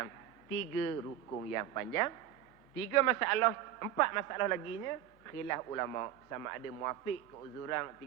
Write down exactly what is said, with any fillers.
tiga rukun yang panjang. Tiga masalah, empat masalah laginya khilaf ulama sama ada muafiq keuzuran